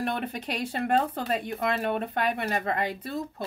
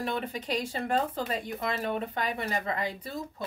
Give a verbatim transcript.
notification bell so that you are notified whenever I do post